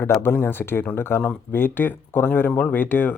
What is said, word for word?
Double ഞാൻ set ചെയ്തിട്ടുണ്ട്. കാരണം വെയിറ്റ് കുറഞ്ഞു വരുമ്പോൾ വെയിറ്റ്